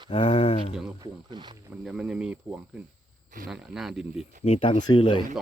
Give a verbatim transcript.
อ่าเขียงก็พวงขึ้นมันจะมันจะมีพวงขึ้นนั่นหน้าดินดิมีตั้งซื้อเลย